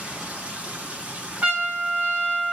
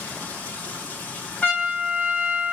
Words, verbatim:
(no speech)